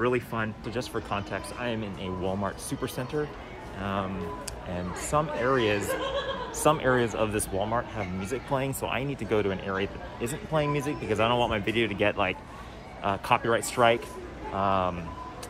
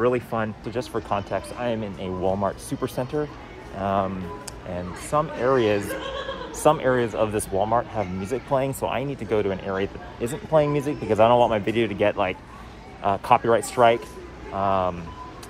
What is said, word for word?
really fun. So just for context, I am in a Walmart supercenter, um, and some areas, some areas of this Walmart have music playing. So I need to go to an area that isn't playing music because I don't want my video to get like a copyright strike. Um,